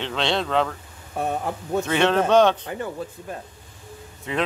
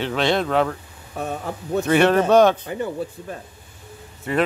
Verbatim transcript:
Here's my head, Robert. Uh, what's three hundred bucks. I know. What's the bet?